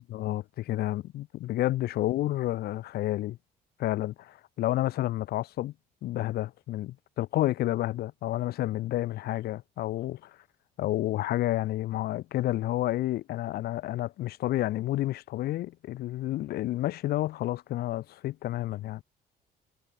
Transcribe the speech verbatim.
بالضبط كده، بجد شعور آه، خيالي فعلا. لو انا مثلا متعصب بهدى من تلقائي كده بهدى، او انا مثلا متضايق من حاجه، او او حاجه يعني مع كده اللي هو ايه، انا انا انا مش طبيعي يعني، مودي مش طبيعي، ال- المشي دوت خلاص كده أنا صفيت تماما يعني.